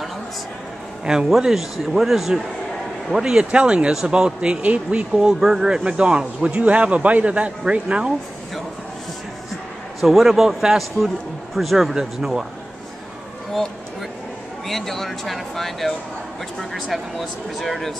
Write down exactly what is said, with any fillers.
And what is what is it? What are you telling us about the eight-week-old burger at McDonald's? Would you have a bite of that right now? No. So what about fast food preservatives, Noah? Well, we're, me and Dylan are trying to find out which burgers have the most preservatives